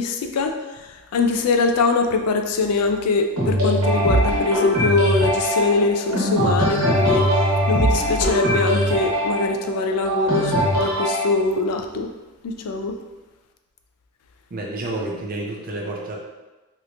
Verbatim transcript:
anche se in realtà una preparazione anche per quanto riguarda per esempio la gestione delle risorse umane, quindi non mi dispiacerebbe anche magari trovare lavoro su, da questo lato, diciamo. Beh, diciamo che ti tieni tutte le porte